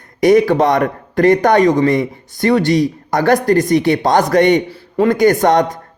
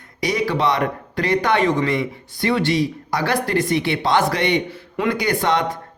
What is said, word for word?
एक बार त्रेता युग में शिव जी अगस्त्य ऋषि के पास गए। उनके साथ